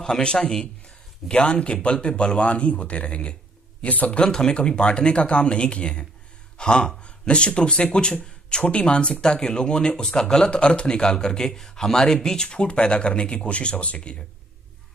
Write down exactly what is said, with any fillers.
हमेशा ही ज्ञान के बल पे बलवान ही होते रहेंगे। ये सद्ग्रंथ हमें कभी बांटने का काम नहीं किए हैं। हाँ, निश्चित रूप से कुछ छोटी मानसिकता के लोगों ने उसका गलत अर्थ निकाल करके हमारे बीच फूट पैदा करने की कोशिश अवश्य की है।